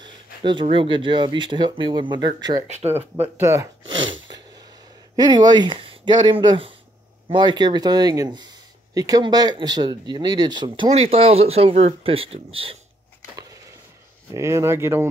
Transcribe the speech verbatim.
Does a real good job. Used to help me with my dirt track stuff. But uh, anyway, got him to mic everything, and he come back and said, you needed some twenty thousandths over pistons. And I get on